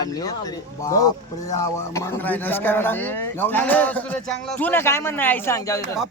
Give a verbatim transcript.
तू ना काय म्हणणं आई सांग जाऊ